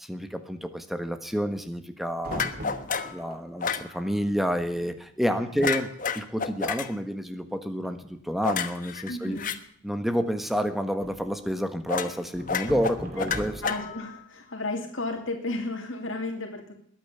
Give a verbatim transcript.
Significa appunto questa relazione, significa la la nostra famiglia e e anche il quotidiano come viene sviluppato durante tutto l'anno, nel senso io Mh-mh. non devo pensare quando vado a far la spesa a comprare la salsa di pomodoro, a comprare questo. Avrai scorte per veramente per tut